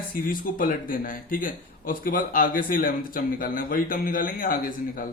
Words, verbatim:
Series को पलट देना है, ठीक है। और उसके बाद आगे से इलेवेंथ टर्म निकालना है, वही टर्म निकालेंगे आगे से निकाल